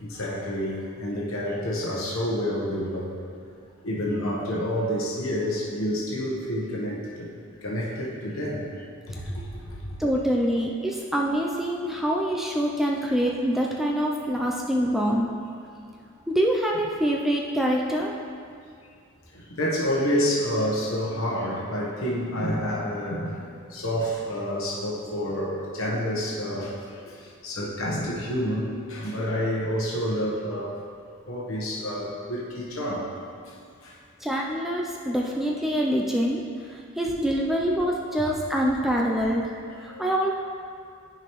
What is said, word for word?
Exactly, and the characters are so well developed. Even after all these years, you still feel connected connected to them. Totally. It's amazing how a show can create that kind of lasting bond. Do you have a favorite character? That's always uh, so hard. I think I have a soft uh, spot for Chandler's uh, sarcastic humor, but I also love uh, Bobby's uh, quirky charm. Chandler's definitely a legend. His delivery was just unparalleled. I, al-